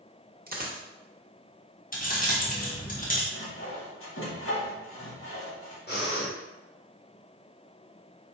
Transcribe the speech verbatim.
(no speech)